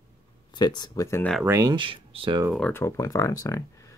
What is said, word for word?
fits within that range, so or twelve point five, sorry.